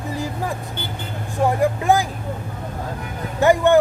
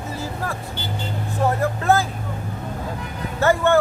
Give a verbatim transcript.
Leave not. So you're blind. That you are